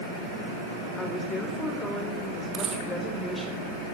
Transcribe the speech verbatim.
I was therefore going with much resignation